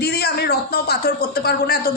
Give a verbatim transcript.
দিদি আমি রত্ন পাথর পরতে পারবো না, এত